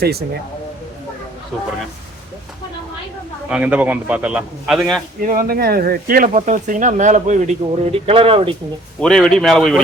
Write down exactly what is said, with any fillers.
சைஸுங்க. சூப்பருங்க. வாங்க இந்த பக்கம் வந்து பார்த்துடலாம். அதுங்க இது வந்துங்க கீழே பற்ற வச்சிங்கன்னா மேலே போய் வெடிக்கும். ஒரு வெடி கிளராக வெடிக்குங்க. ஒரே வெடி மேலே போய்